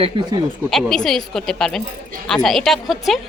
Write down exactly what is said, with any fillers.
এক পিসও ইউজ করতে পারবেন। এক পিসও ইউজ করতে পারবেন। আচ্ছা, এটা হচ্ছে